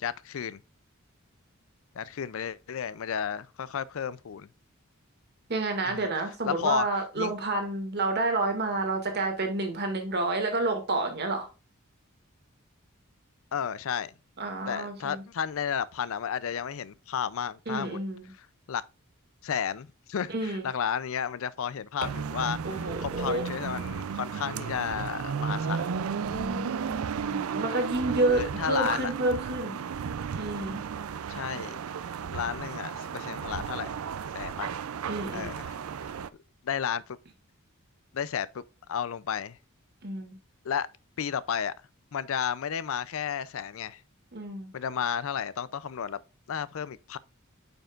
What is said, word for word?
ยัดคืนยัดคืนไปเรื่อยๆมันจะค่อยๆเพิ่มพูนยังไงนะเดี๋ยวนะสมแล้วพอมติว่าลยิ่งงพันเราได้ร้อยมาเราจะกลายเป็นหนึ่งพันหนึ่งร้อยแล้วก็ลงต่ออย่างเงี้ยเหรอเออใช่อ่าแต่โอเคถ้าท่านในระดับพันอ่ะมันอาจจะยังไม่เห็นภาพมากถ้าสมมติอืมอืมหลักแสน อืม หลักล้านอย่างเงี้ยมันจะพอเห็นภาพถึงว่า โอ้โห compound interest มันค่อนข้างที่จะมหาศาลมันก็ยิ่งเยอะคือถ้าเพิ่มขึ้นล้านอ่ะเพิ่มขึ้นอืมใช่ล้านหนึ่งอ่ะเปอร์เซ็นต์ของล้านเท่าไหร่แสนป่ะอืมเออได้ล้านปุ๊บได้แสนปุ๊บเอาลงไปอืมและปีต่อไปอ่ะมันจะไม่ได้มาแค่แสนไงอืมมันจะมาเท่าไหร่ต้องต้องคำนวณแล้วน่าเพิ่มอีกพัน